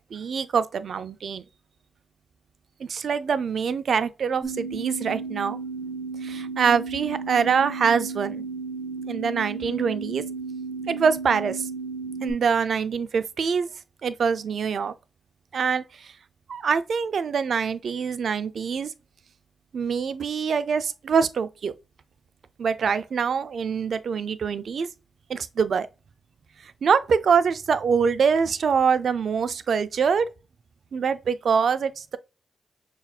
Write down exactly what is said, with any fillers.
peak of the mountain. It's like the main character of cities right now. Every era has one. In the nineteen twenties, it was Paris. In the nineteen fifties, it was New York. And I think in the nineties, nineties, maybe I guess it was Tokyo. But right now in the twenty twenties, it's Dubai. Not because it's the oldest or the most cultured, but because it's the